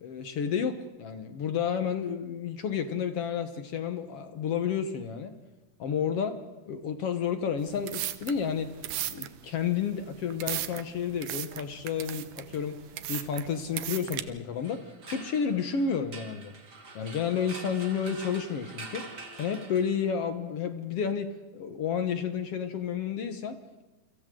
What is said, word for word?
Ee, şeyde yok yani. Burada hemen e, çok yakında bir tane lastikçi hemen bu- bulabiliyorsun yani. Ama orada e, o tarz zorluklar var. İnsan dedin yani kendin atıyorum, ben şu an şehirde yaşıyorum. Taşra atıyorum bir fantezisini kuruyorsam kendi kafamda kötü şeyleri düşünmüyorum genelde. Yani genelde insan zihni öyle çalışmıyor çünkü. Hani hep böyle iyi, hep bir de hani o an yaşadığın şeyden çok memnun değilsen